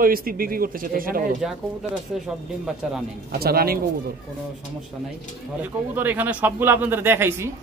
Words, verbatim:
Stick বিক্রি করতে চাই এখানে যা কবুতর আছে সব ডিম বাচ্চা রানিং। আচ্ছা রানিং কবুতর, কোনো সমস্যা নাই। কবুতর এখানে সবগুলো আপনাদের দেখাইছি।